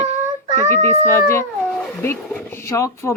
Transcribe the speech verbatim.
क्योंकि this was a big shock for